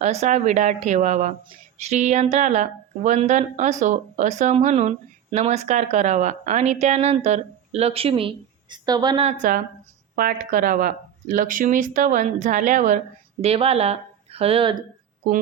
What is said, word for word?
असा विडा ठेवावा. श्रीयंत्राला वंदन असो असं म्हणून नमस्कार करावा आणि त्यानंतर लक्ष्मी स्तवनाचा पाठ करावा. लक्ष्मी स्तवन झाल्यावर देवाला हळद